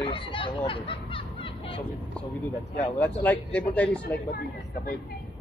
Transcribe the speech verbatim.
So, so we do that. Yeah, well, that's like table tennis, like but the point.